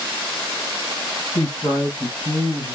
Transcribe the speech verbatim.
He tried to change